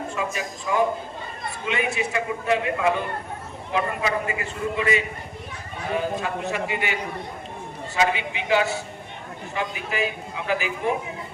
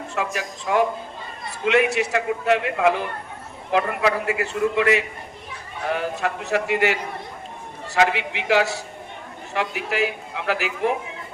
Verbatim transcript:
সব সব স্কুলেই চেষ্টা করতে হবে ভালো পঠন পাঠন থেকে শুরু করে ছাত্রছাত্রীদের সার্বিক বিকাশ সব দিকটাই আমরা দেখব।